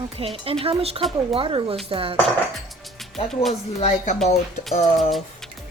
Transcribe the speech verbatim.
Okay, and how much cup of water was that? That was like about uh,